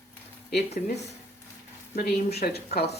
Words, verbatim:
Etimiz böyle yumuşacık kalsın.